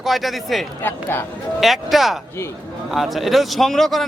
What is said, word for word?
কয়টা দিছে? একটা। একটা? জি। আচ্ছা, এটা সংগ্রহ করেন